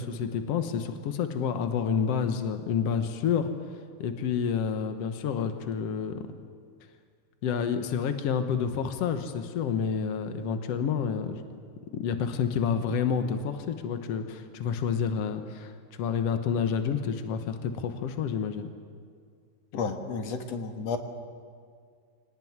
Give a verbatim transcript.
société pense, c'est surtout ça, tu vois, avoir une base, une base sûre. Et puis, euh, bien sûr, tu, il y a, c'est vrai qu'il y a un peu de forçage, c'est sûr, mais euh, éventuellement, euh, il y a personne qui va vraiment te forcer, tu vois. Tu, tu vas choisir, euh, tu vas arriver à ton âge adulte et tu vas faire tes propres choix, j'imagine. Ouais, exactement. Bah,